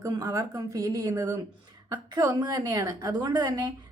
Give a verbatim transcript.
ക്കും അവർക്കും ഫീൽ ചെയ്യുന്നതും ഒക്കെ ഒന്ന് തന്നെയാണ്. അതുകൊണ്ട് തന്നെ